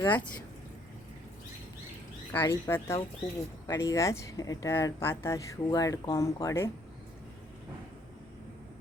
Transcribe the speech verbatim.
গাছ কারি পাতাও খুব উপকারী গাছ, এটার পাতা সুগার কম করে।